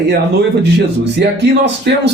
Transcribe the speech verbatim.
é a noiva de Jesus. E aqui nós temos